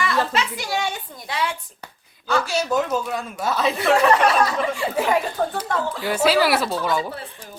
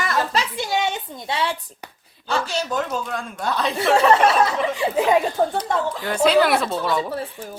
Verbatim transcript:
언박싱을 하겠습니다. 여기에 뭘 먹으라는 거야? 아 이걸 먹으라는 거야? 내가 이거 던졌다고. 이거 세 명이서 먹으라고?